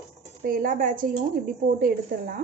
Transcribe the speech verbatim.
இப்போ எல்லா பேட்சையும் இப்படி போட்டு எடுத்துடலாம்.